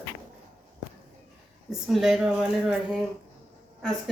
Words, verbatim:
বিসমিল্লাহির রহমানির রহিম। আজকে